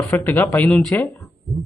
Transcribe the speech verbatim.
పర్ఫెక్ట్గా పైనుంచే